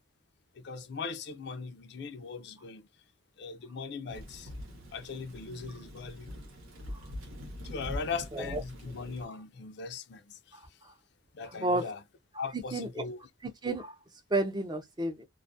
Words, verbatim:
because the more you save money with the way the world is going, uh, the money might actually be losing its value. So I rather spend the money on investments that I know But that have speaking possible. speaking spending or saving.